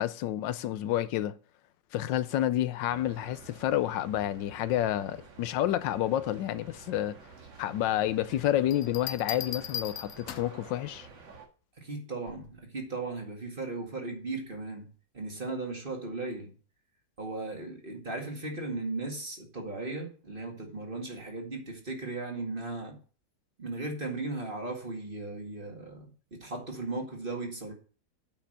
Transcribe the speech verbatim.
مقسم مقسم اسبوعي كده. في خلال سنة دي هعمل هحس بفرق، وهبقى يعني حاجة. مش هقول لك هبقى بطل يعني، بس آه، هبقى يبقى في فرق بيني وبين واحد عادي مثلا لو اتحطيت في موقف وحش. اكيد طبعا، اكيد طبعا هيبقى في فرق وفرق كبير كمان. يعني السنه ده مش وقت قليل. هو ال- انت عارف الفكره ان الناس الطبيعيه اللي هي ما بتتمرنش الحاجات دي بتفتكر يعني انها من غير تمرين هيعرفوا ي... ي... يتحطوا في الموقف ده ويتصرفوا.